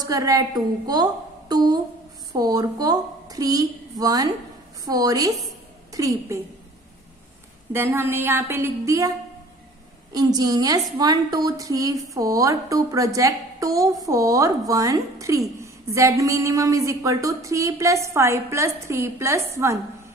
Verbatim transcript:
कर रहा है टू को, टू फोर को, three one, four is three पे। देन हमने यहां पे लिख दिया Angénieux one two three four to project to four one three. Z minimum is equal to three plus five plus three plus one.